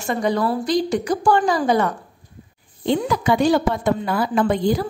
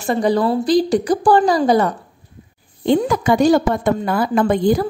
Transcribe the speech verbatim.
பசங்களும் வீட்டுக்கு போனாங்களாம். இந்த கதையில பார்த்தோம்னா நம்ம எறும்பு